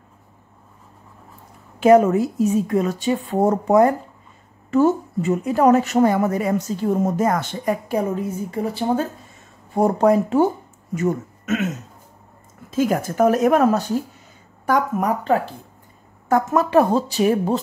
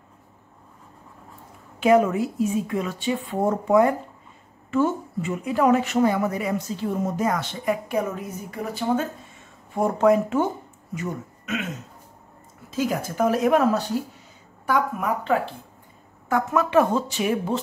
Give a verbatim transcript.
Calorie is equal হচ্ছে four point two joule. এটা অনেক সময় আমাদের এমসিকিউর মধ্যে আসে। এক ক্যালোরি ইজ ইকুয়াল হচ্ছে আমাদের ফোর পয়েন্ট টু জুল। ঠিক আছে, তাহলে এবার আমরা আসি তাপমাত্রা কি। তাপমাত্রা হচ্ছে